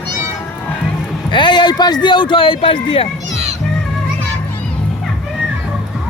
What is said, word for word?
এই এই পাশ দিয়ে উঠো, এই পাশ দিয়ে।